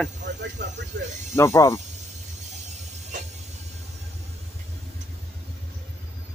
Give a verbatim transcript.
All right, thanks a lot. Appreciate it. No problem.